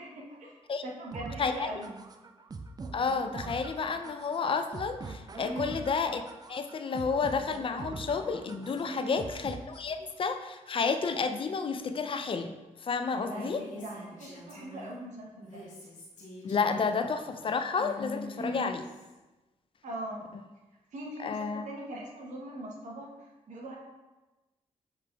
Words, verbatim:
تخيلي اه تخيلي بقى ان هو اصلا آه، كل ده الناس اللي هو دخل معاهم شغل ادوله حاجات خلوه ينسى حياته القديمة ويفتكرها حلم. فاهمة قصدي؟ ده على فكرة حلو قوي المسلسل ده. لا ده ده تحفة بصراحة، لازم تتفرجي عليه. اه، في في مسلسل آه تاني كان اسمه ظلم المصطبة، بيقولوا